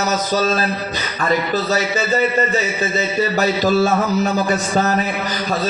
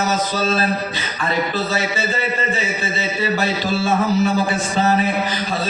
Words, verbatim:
নামাজ পড়লেন। আর একটু যাইতে যাইতে যাইতে যাইতে বাইতুল্লাহম নামক স্থানে